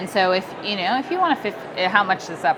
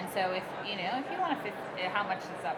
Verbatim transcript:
And so if, you know, if you want to, how much does that